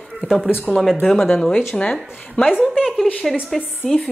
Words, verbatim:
Então por isso que o nome é Dama da Noite, né? Mas não tem aquele cheiro específico